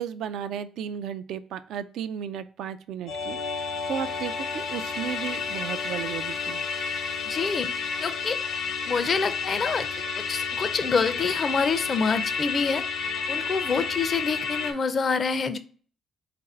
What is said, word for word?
Videos बना रहे हैं तीन घंटे पा अ, तीन मिनट पाँच मिनट की, तो आप देखो कि उसमें भी बहुत वल्गैरिटी है। जी, क्योंकि मुझे लगता है ना कि कुछ कुछ गलती हमारे समाज की भी है। उनको वो चीज़ें देखने में मज़ा आ रहा है जो